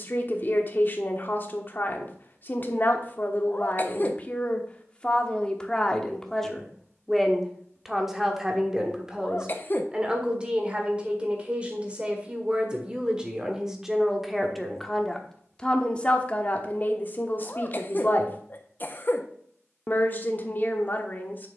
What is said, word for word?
The streak of irritation and hostile triumph seemed to melt for a little while into pure fatherly pride and pleasure, when, Tom's health having been proposed, and Uncle Dean having taken occasion to say a few words of eulogy on his general character and conduct, Tom himself got up and made the single speech of his life. Merged into mere mutterings,